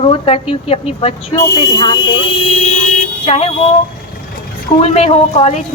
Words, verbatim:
अनुरोध करती हूँ कि अपनी बच्चियों पे ध्यान दें, चाहे वो स्कूल में हो, कॉलेज